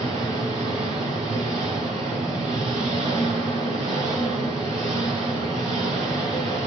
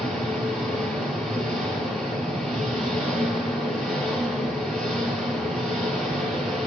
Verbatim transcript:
(no speech)